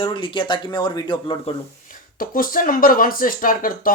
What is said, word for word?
जरूर लिखिए ताकि मैं और वीडियो अपलोड कर लूँ। तो क्वेश्चन नंबर वन से स्टार्ट करता